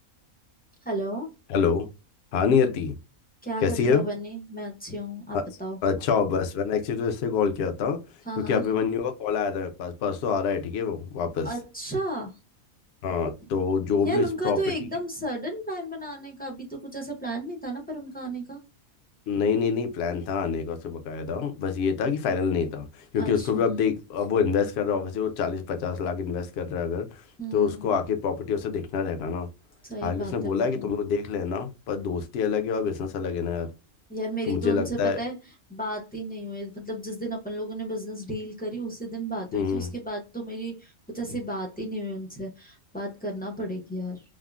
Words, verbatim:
Hello. Hello. हाँ नियति। क्या कर कैसी रहे है? हो बनी? मैं अच्छी हूँ, आप अ- बताओ। अच्छा हो, बस मैंने एक्चुअली तो इससे कॉल किया था हाँ क्योंकि हाँ। अभिमन्यु का कॉल आया था मेरे पास पास तो आ रहा है, ठीक है वो वापस। अच्छा। हाँ तो जो भी यार इस उनका तो प्रॉपर्टी। एकदम सडन प्लान बनाने का, अभी तो कुछ ऐसा प्लान नहीं था ना पर उनका आने का। नहीं नहीं नहीं, प्लान था आने का, उससे बकाया था, बस ये था कि फाइनल नहीं था। क्योंकि उसको अच्छा। भी अब देख, अब वो इन्वेस्ट कर रहा है, वैसे वो चालीस पचास लाख इन्वेस्ट कर रहा है अगर, तो उसको हम्म। आके प्रॉपर्टी उसे देखना रहेगा ना। सही हालांकि उसने बात है वो बोला है कि तो। तुम लोग देख लेना, पर दोस्ती अलग है और बिजनेस अलग है ना यार। यार मेरी तो मुझे उनसे लगता है। पता है बात ही नहीं हुई, मतलब जिस दिन अपन लोगों ने बिजनेस डील करी उसी दिन बात हुई थी, हम्म। उसके बाद तो मेरी कुछ ऐसी बात ही नहीं हुई उनसे। बात करना पड़ेगी यार।